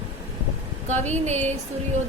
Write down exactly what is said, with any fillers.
कवि ने सूर्योदय